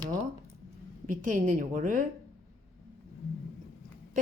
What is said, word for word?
밑에 있는 요거를